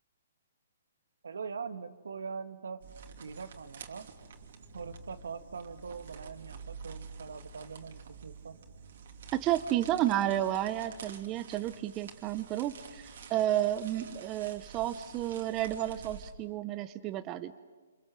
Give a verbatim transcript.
Hello यार, मेरे को यार ऐसा पिज़्ज़ा खाना था। और उसका सॉस का मेरे को बनाया नहीं आता, तो थोड़ा बता दो मैं कुछ उसका। अच्छा, पिज्जा बना रहे हो? वाह यार, सही है। चलो ठीक है, एक काम करो। आ, सॉस, रेड वाला सॉस की वो मैं रेसिपी बता देती